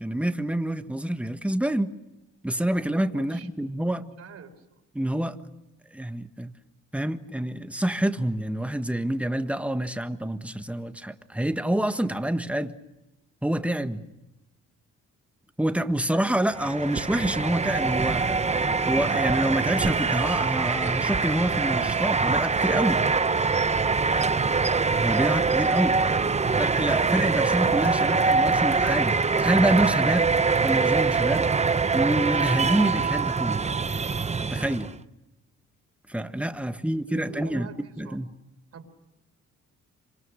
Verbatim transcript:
يعني مية في المية من وجهة نظري الريال كسبان. بس انا بكلمك من ناحيه ان هو مش عارف بصراحة. ان هو يعني فاهم يعني صحتهم. يعني واحد زي يمين يامال ده اه ماشي، عنده تمنتاشر سنه ما قلتش حاجه، هيدا هو اصلا تعبان مش قادر. هو تعب. هو تعب والصراحه لا هو مش وحش ان هو تعب. هو هو يعني لو ما تعبش انا كنت ه- ه- هشك ان هو في المنشطات. هو بيلعب كتير قوي. هو بيلعب كتير قوي. لا فرقه برشلونه كلها شباب في الماتش من حاجه. تخيل بقى دول شباب ومعظمهم شباب وهادين الاجهاد ده كله. تخيل. فلا في فرق مش تانية، في عارف فرق تانية. بصراحة. طب